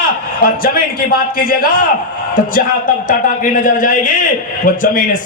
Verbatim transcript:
और जमीन की बात कीजिएगा तो जहां तक टाटा की नजर जाएगी वो जमीन